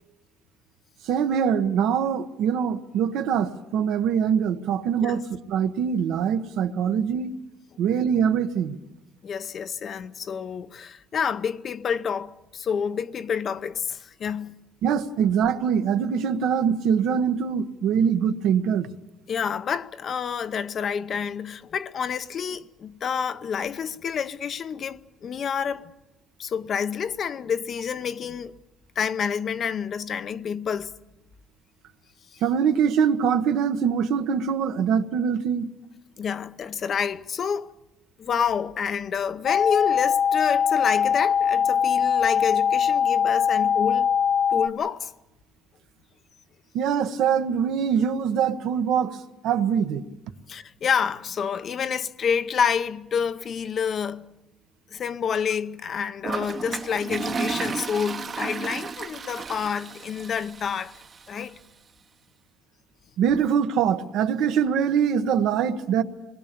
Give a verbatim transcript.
Same here. Now, you know, look at us from every angle, talking about Yes. society, life, psychology, really everything. Yes, yes. And so, yeah, big people top. So, big people topics. Yeah. Yes, exactly. Education turns children into really good thinkers. Yeah, but uh, that's right. And but honestly, the life skill education give me are so priceless and decision making, time management, and understanding people's. Communication, confidence, emotional control, adaptability. Yeah, that's right. So, wow. And uh, when you list uh, it's a like that, it's a feel like education give us an whole toolbox. Yes, and we use that toolbox every day. Yeah, so even a straight light uh, feel uh, symbolic and uh, just like education, so tight line and the path in the dark, right? Beautiful thought. Education really is the light that